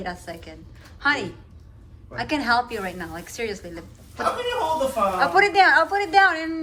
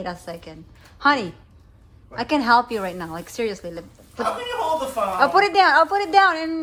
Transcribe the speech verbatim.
Wait a second. Honey, what? I can help you right now. Like seriously. Put, How can you hold the phone? I'll put it down. I'll put it down and